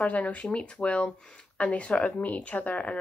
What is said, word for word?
far as I know, she meets Will and they sort of meet each other and